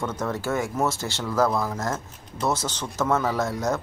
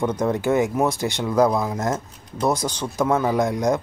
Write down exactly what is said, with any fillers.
பொறுத்த வரைக்கும் எக்மோர் ஸ்டேஷனில் தான் வாங்கினேன். தோசை சுத்தமாக நல்லா இல்லை.